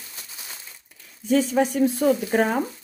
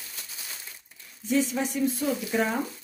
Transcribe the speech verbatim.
Здесь восемьсот грамм.